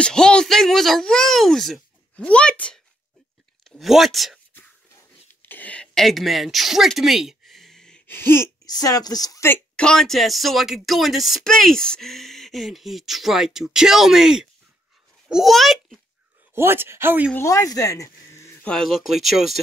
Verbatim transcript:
This whole thing was a ruse! What? What? Eggman tricked me! He set up this fake contest so I could go into space! And he tried to kill me! What? What? How are you alive then? I luckily chose to